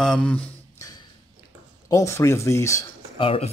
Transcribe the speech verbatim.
Um, all three of these are